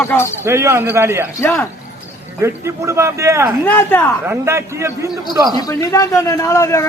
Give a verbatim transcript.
செய்யும் அந்த வேலையா ஏன் வெட்டி போடுமா அப்படியே என்னதா ரெண்டாக்கிய பீந்து போடும் இப்ப நீதான் சொன்ன நாலாவது